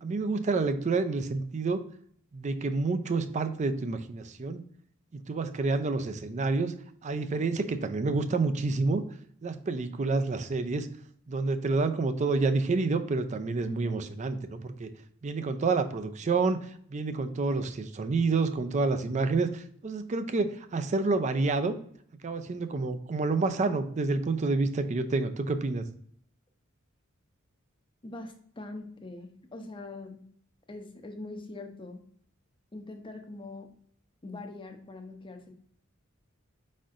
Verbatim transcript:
A mí me gusta la lectura en el sentido de que mucho es parte de tu imaginación y tú vas creando los escenarios, a diferencia que también me gusta muchísimo las películas, las series, donde te lo dan como todo ya digerido, pero también es muy emocionante, ¿no? Porque viene con toda la producción, viene con todos los sonidos, con todas las imágenes. Entonces creo que hacerlo variado acaba siendo como, como lo más sano desde el punto de vista que yo tengo. ¿Tú qué opinas? Bastante. O sea, es, es muy cierto. Intentar como variar para no quedarse